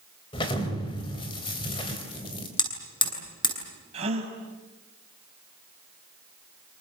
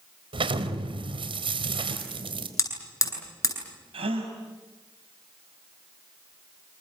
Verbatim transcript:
(no speech)